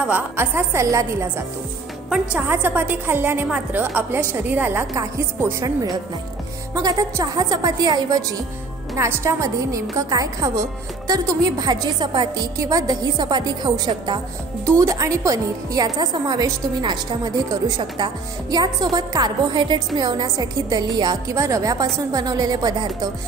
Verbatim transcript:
असा सल्ला दिला जातो, पण चहा चपाती खाल्ल्याने मात्र आपल्या शरीराला काहीच पोषण मिळत नाही। मग आता चहा चपाती ऐवजी नाश्त्यामध्ये नेमकं काय खावं, तर तुम्ही भाजी चपाती किंवा दही चपाती खाऊ शकता। दूध आणि पनीर याचा समावेश तुम्ही नाश्त्यामध्ये करू शकता। याच सोबत कार्बोहायड्रेट्स मिळवण्यासाठी दलिया किंवा रव्यापासून बनवलेले पदार्थ